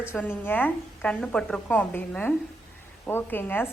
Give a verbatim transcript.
சொன்னீங்க கண்ணு பட்டிருக்கோம் அப்படின்னு. ஓகேங்க.